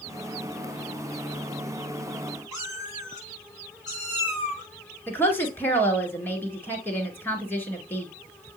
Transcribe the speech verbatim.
The closest parallelism may be detected in its composition of theme.